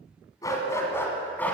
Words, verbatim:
(no speech)